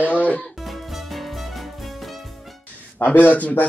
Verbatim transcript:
안 배웠습니다.